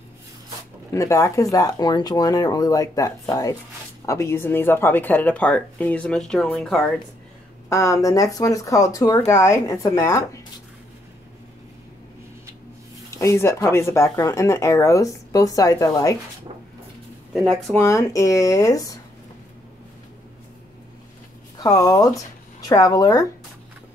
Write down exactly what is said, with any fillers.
And the back is that orange one. I don't really like that side. I'll be using these. I'll probably cut it apart and use them as journaling cards. Um, the next one is called Tour Guide. It's a map. I use that probably as a background. And then arrows. Both sides I like. The next one is called Traveler.